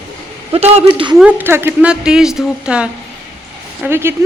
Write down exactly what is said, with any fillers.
बताओ, अभी धूप था, कितना तेज धूप था, अभी कितना